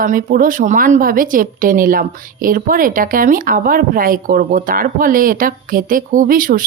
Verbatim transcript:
আমি পুরো সমানভাবে চেপটে নিলাম। এরপর এটাকে আমি আবার ফ্রাই করব, তার ফলে এটা খেতে খুবই সুস্বাদু।